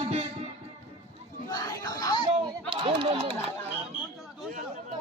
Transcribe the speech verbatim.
दोन दोन दोन